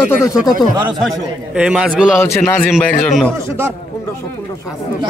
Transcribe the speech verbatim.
এই মাছগুলো হচ্ছে নাজিম ভাইয়ের জন্য।